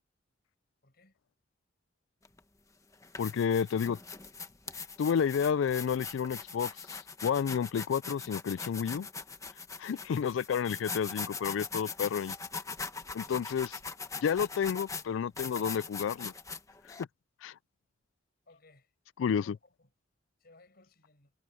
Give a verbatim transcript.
Porque te digo, tuve la idea de no elegir un Xbox One ni un Play cuatro, sino que elegí un Wii U. Y no sacaron el G T A cinco, pero había todo perro ahí. Entonces, ya lo tengo, pero no tengo dónde jugarlo. Ok, Es curioso. se va a ir consiguiendo.